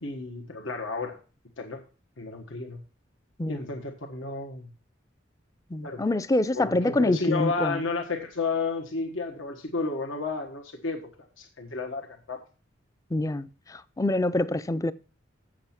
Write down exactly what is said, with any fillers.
Y, pero claro, ahora, antes no, cuando era un crío, ¿no? Y Ya. entonces, pues no, claro, Hombre, es que eso se aprende con porque el si no va, tiempo. no le hace caso al psiquiatra o al psicólogo, no va, no sé qué, pues claro, esa gente la larga rápido. Ya. Hombre, no, pero por ejemplo,